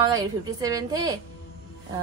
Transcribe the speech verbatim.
เราอยู่ fifty-seven ที่